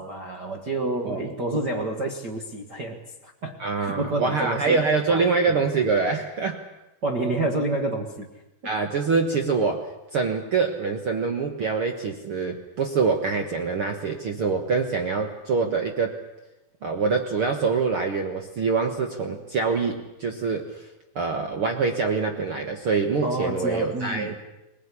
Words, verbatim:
好吧，我就诶多数时间我都在休息这样子。啊，我还还有还有做另外一个东西的。哇，你你还有做另外一个东西？啊，就是其实我整个人生的目标呢，其实不是我刚才讲的那些，其实我更想要做的一个，呃，我的主要收入来源，我希望是从交易，就是呃外汇交易那边来的，所以目前我也有在。